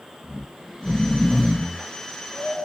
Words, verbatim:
(no speech)